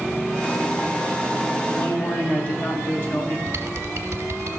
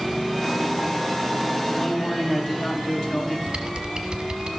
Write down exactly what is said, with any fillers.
One morning I did not go to help me.